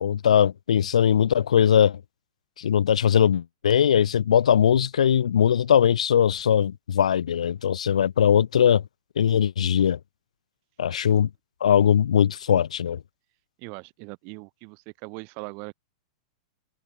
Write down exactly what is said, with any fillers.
ou tá pensando em muita coisa que não tá te fazendo bem, aí você bota a música e muda totalmente sua, sua vibe, né? Então você vai para outra energia. Acho algo muito forte, né? Eu acho, exato. E o que você acabou de falar agora